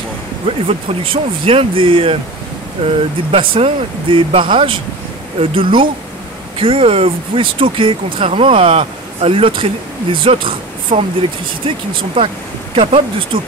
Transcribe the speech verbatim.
Et votre production vient des, euh, des bassins, des barrages, euh, de l'eau que euh, vous pouvez stocker, contrairement à, à l'autre, les autres formes d'électricité qui ne sont pas capables de stocker